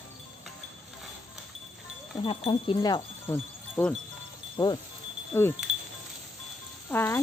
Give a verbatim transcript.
นะครับของกินแล้วปุ่นปุ่นปุ่นอุ้ยว้า